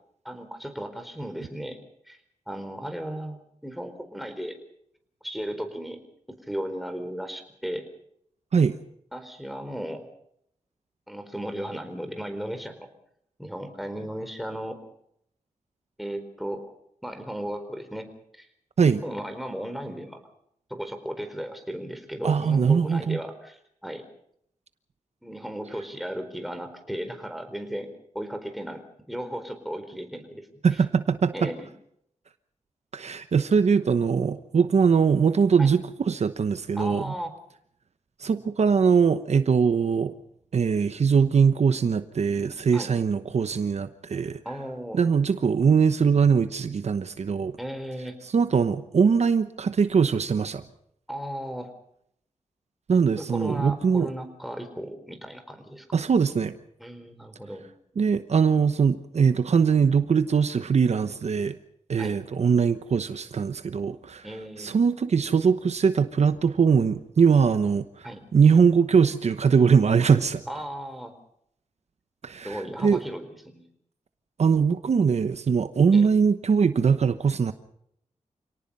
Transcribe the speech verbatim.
あの、ちょっと私もですね、あの、あれは日本国内で教えるときに必要になるらしくて、はい。私はもう、そのつもりはないので、まあ、インドネシアの、日本、あインドネシアの、えーっと、まあ、日本語学校ですね。はい。まあ、今もオンラインでは、ちょこちょこお手伝いはしてるんですけど、日ああ、本国なるほど。内では、はい、日本語教師やる気がなくて、だから全然追いかけてない、情報ちょっと追い切れてないですね。ええいや、それで言うと、あの、僕もあの、もともとはい。塾講師だったんですけど、あそこからあの、えっと、えー非常勤講師になって、正あ、はい。社員の講師になって、で、ああ、あの、塾を運営する側にも一時期いたんですけど、ええその後、あの、オンライン家庭教師をしてました。ああ、なので、その、コロナ、コロ僕も、ナ禍以降みたいな感じですあ、か？そうですね。うん、なるほど。で、あの、その、えっと、完全に独立をしてフリーランスで、はい。えっと、オンライン講師をしてたんですけど、ええその時所属してたプラットフォームには、あの、はい。日本語教師というカテゴリーもありました。ああ、すごい幅で、広いですね。あの、僕もね、そのオンラええイン教育だからこそな